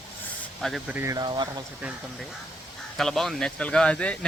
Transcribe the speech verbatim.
అదే పెరిగి voter falls అయితే వెళ్తుంది. చాలా బాగుంది నేచురల్గా. అదే